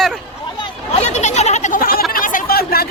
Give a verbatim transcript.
Ayun, tingnan nyo lahat. Nagawa ka ng mga cellphone.